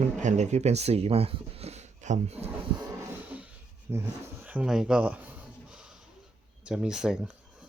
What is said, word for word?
แผ่นเหล็กที่เป็นสีมาทำนี่ข้างในก็จะมีแสง